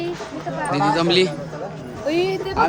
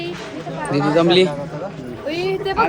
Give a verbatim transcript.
दीदी जमली